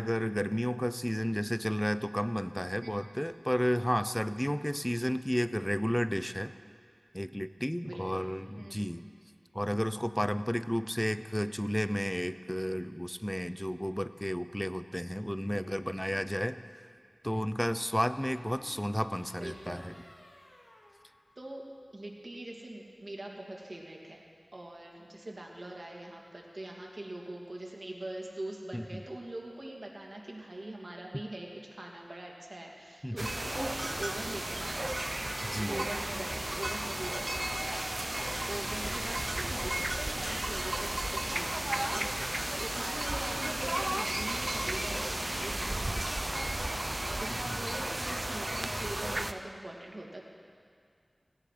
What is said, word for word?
अगर गर्मियों का सीजन जैसे चल रहा है तो कम बनता है बहुत, पर हाँ सर्दियों के सीजन की एक रेगुलर डिश है एक लिट्टी। और बिल्कुल। जी, हम्म। और अगर उसको पारंपरिक रूप से एक चूल्हे में एक उसमें जो गोबर के उपले होते हैं उनमें अगर बनाया जाए तो उनका स्वाद में एक बहुत सौंधापन सा रहता बिल्कुल। है। तो लिट्टी जैसे मेरा बहुत फेवरेट है। और जैसे बैंगलोर आए यहाँ पर, तो यहाँ के लोगों को जैसे नेबर्स दोस्त बन गए, हम्म, तो उन लोगों को ये बताना कि भाई हमारा भी है कुछ खाना बड़ा अच्छा है। तो हम्म, उसके लिए हम ओवन लेके आते हैं। जी, ओवन में बना ओवन में गोबर बनता है। ओवन के बाद उसको फ्राई करते हैं पाँच लोगों को जिसको खाना होता है। तो उसमें ये है कि जब वो इतनी फ्लेवर है उसमें, उसमें फ्लेवर और स्मोकी फ्लेवर भी बहुत इंपॉर्टेंट होता है।